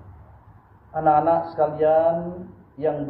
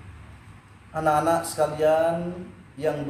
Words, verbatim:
Anak-anak sekalian yang